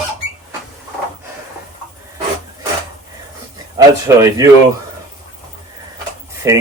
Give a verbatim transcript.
Also if you think